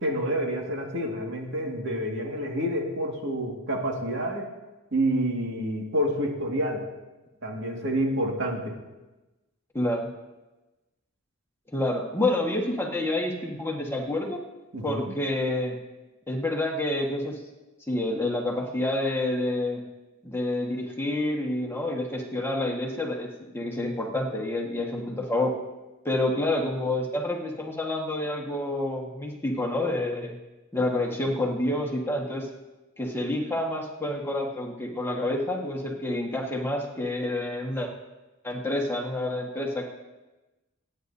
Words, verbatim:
que no debería ser así. Realmente deberían elegir es por sus capacidades y por su historial. También sería importante. Claro, claro. Bueno, yo fíjate, yo ahí estoy un poco en desacuerdo, Ujú. porque es verdad que, que eso es, sí, el- el- la capacidad de, de- de dirigir y, ¿no? y de gestionar la iglesia es- tiene que ser importante y, es y es un punto a favor. Pero claro, como está- estamos hablando de algo místico, ¿no? De, de- de la conexión con Dios y tal, entonces que se elija más con el corazón que con la cabeza puede ser que encaje más que en una empresa, en una gran empresa